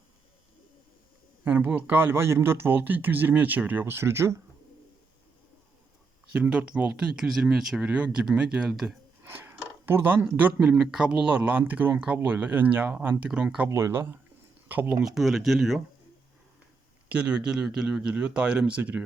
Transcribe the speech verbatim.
Yani bu galiba yirmi dört voltu iki yüz yirmiye çeviriyor bu sürücü. yirmi dört voltu iki yüz yirmiye çeviriyor gibime geldi. Buradan dört milimlik kablolarla, antikron kabloyla, Enya antikron kabloyla kablomuz böyle geliyor. Geliyor, geliyor, geliyor, geliyor. Dairemize giriyor.